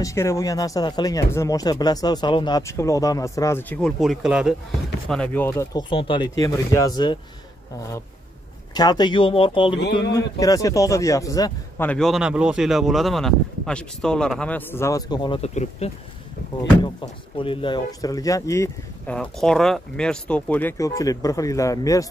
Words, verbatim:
Ish kerak bo'lgan narsalar qilingan. Bizning mashina bilasizlar, salonda olib chiqib odamlar sirazi chekol polik qiladi. Mana bu yoqda to'qsontalik temir gazi, kaltaga ham orqa oldi butunmi? Kraska toza deyapsiz a. Mana bu yoqdan ham bilib olsanglar bo'ladi. Mana mana shu pistollar hammasi zavodskiy holatda turibdi. Xo'p, bu yoqda spoilerlar yopishtirilgan. И qora Mercedes qo'yilgan, ko'pchilik bir xil Mercedes